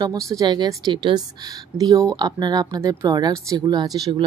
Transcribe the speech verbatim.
সমস্ত জায়গায় স্ট্যাটাস দিয়েও আপনারা আপনাদের প্রোডাক্টস যেগুলো আছে সেগুলো